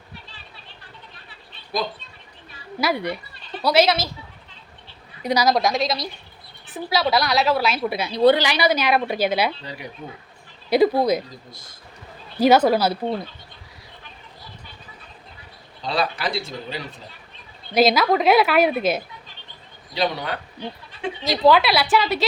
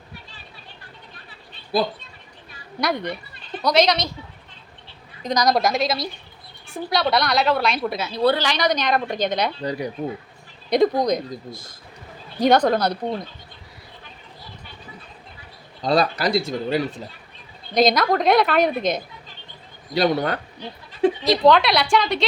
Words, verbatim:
என்னது இது? உன் கை காமி. இது நான் தான் போட்டேன். அந்த கை காமி. சிம்பிளா போட்டாலும் அழகா ஒரு லைன் போட்டிருக்கேன். நீ ஒரு லைனாவது நேரா போட்டிருக்கிய அதுல. பூ. எது பூவு? நீ தான் சொல்லணும் அது பூன்னு. அவ்வளவுதான் காஞ்சிடுச்சு பாரு ஒரே நிமிஷத்துல. நீ என்ன போட்டுக்க இல்ல காயறதுக்கு? இல்ல பண்ணுமா? நீ போட்ட லட்சணத்துக்கு